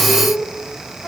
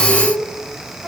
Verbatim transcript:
(no speech)